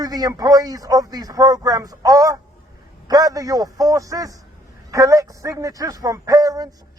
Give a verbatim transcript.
Who the employees of these programs are, gather your forces, collect signatures from parents,